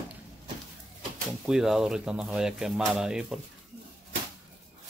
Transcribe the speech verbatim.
Con cuidado, ahorita no se vaya a quemar ahí porque